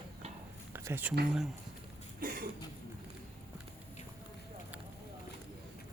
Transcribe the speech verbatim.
กาแฟชมเมือง